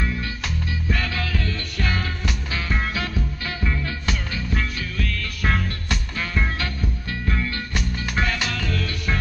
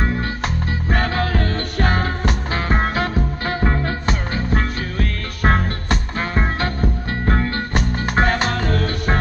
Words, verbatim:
(no speech)